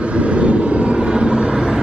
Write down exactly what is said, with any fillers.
(no speech)